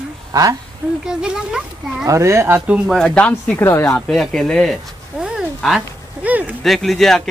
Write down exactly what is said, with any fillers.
हाँ? तुमको भी लगना था? अरे तुम डांस सीख रहे हो यहाँ पे अकेले? हाँ? देख लीजिए